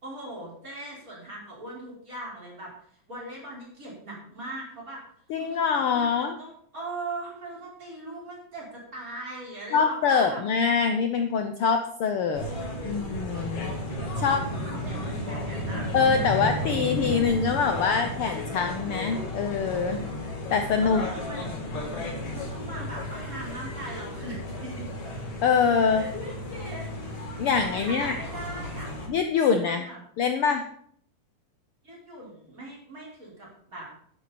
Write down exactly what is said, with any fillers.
โอ้โหเจ้ส่วนทางกับอ้วนทุกอย่างเลยแบบวอลเลย์บอลที่เกลียดหนักมากเพราะแบบจริงเหรอทำไมเราต้องเออทำไมเราต้องตีลูกมันเจ็บจะตายอย่างเงี้ยชอบเสิร์ฟมากนี่เป็นคนชอบเสิร์ฟชอบเออแต่ว่าตีทีนึงก็แบบว่าแขนช้ำนะเออแต่สนุกเอออย่างไงเนี่ยยืดหยุ่นนะเล่นป่ะยืดหยุ่นไม่ไม่ถึงกับแบบ